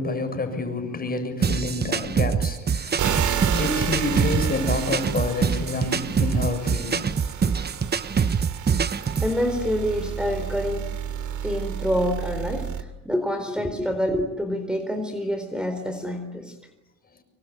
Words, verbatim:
biography would really fill in the gaps. She brings a lot of racism in her field. Immensely leads a recurring theme throughout her life, the constant struggle to be taken seriously as a scientist.